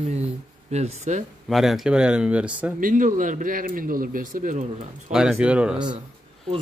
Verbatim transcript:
bersa, variantga bir yarim ming bersa, ming dollar, bir yarim ming dollar bersa beraveramiz. Variantga beraveramiz.